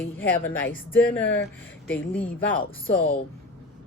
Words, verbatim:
have a nice dinner, they leave out. So